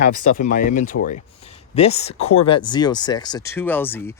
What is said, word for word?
have stuff in my inventory. This Corvette Z oh six, a two L Z,